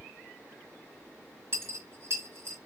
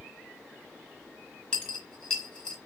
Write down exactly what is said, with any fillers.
(no speech)